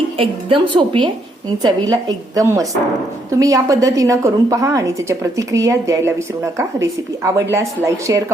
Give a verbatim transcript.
एकदम सोपी आहे आणि चवीला एकदम मस्त. तुम्ही या पद्धतीनं करून पहा आणि त्याच्या प्रतिक्रिया द्यायला विसरू नका. रेसिपी आवडल्यास लाईक शेअर